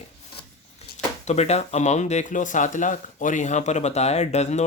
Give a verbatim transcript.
तो बेटा अमाउंट देख लो सात लाख और यहाँ पर बताया डज नॉट